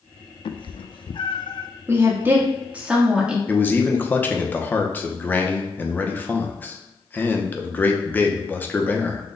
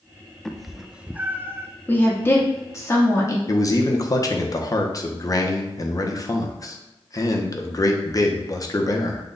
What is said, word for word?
We have digged somewhat in It was even clutching at the hearts of Granny and Reddy Fox, and of great big Buster Bear.